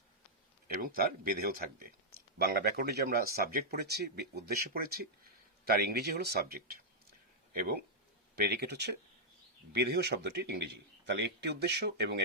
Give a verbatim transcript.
এবং তার বিধেয় থাকবে। বাংলা ব্যাকরণে যে আমরা সাবজেক্ট পড়েছি, উদ্দেশ্য পড়েছি, তার ইংরেজি হলো সাবজেক্ট এবং প্রেডিকেট হচ্ছে বিধেয় শব্দটির ইংরেজি। তাহলে একটি উদ্দেশ্য এবং